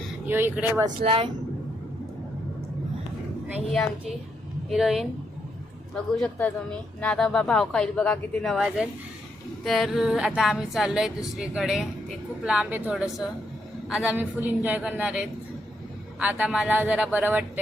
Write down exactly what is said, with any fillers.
यो इकडे बसलाय आणि ही आमची हिरोईन बघू शकता तुम्ही ना. आता बा भाव खाईल बघा किती नवाजेल. तर आता आम्ही चाललो आहे दुसरीकडे. ते खूप लांब आहे थोडंसं. आज आम्ही फुल एन्जॉय करणार आहेत. आता मला जरा बरं वाटतं.